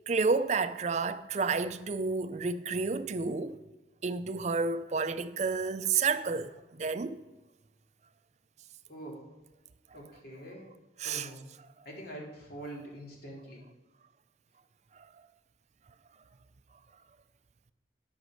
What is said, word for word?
Cleopatra tried to recruit you into her political circle, then Oh, okay. Oh no. I think I'd fold instantly.